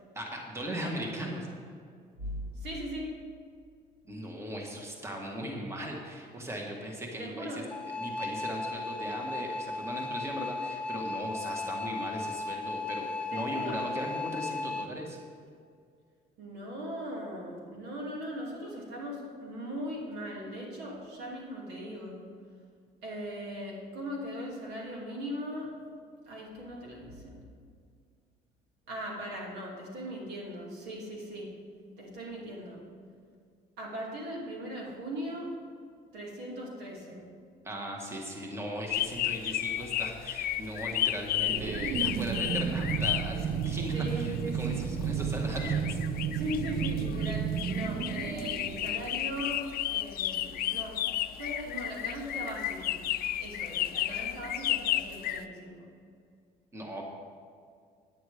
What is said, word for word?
Ah, dólares americanos. Sí, sí, sí. No, eso está muy mal. O sea, yo pensé que Te mi país, juro. es- mi país eran sueldos de hambre, o sea, perdón la expresión, ¿verdad? Pero no, o sea, está muy mal ese sueldo. Pero Te no, yo juraba que eran juro. como trescientos dólares. No, no, no, no, nosotros estamos muy mal. De hecho, ya mismo te digo. Eh, ¿cómo quedó el salario mínimo? Ay, es que no te lo dicen. Ah, pará, no, te estoy mintiendo. Sí, sí, sí, te estoy mintiendo. A partir del primero de junio, trescientos trece. Ah, sí, sí, no, ese ciento veinticinco está, no, literalmente, ya fuera de Eternautas, Sí, sí, imagínate sí, con esos, sí. con esos salarios. Sí, sí, sí, literal. No, eh, el salario, eh, no, fue, no, la canasta básica, eso es, la canasta básica es trescientos veinticinco. No,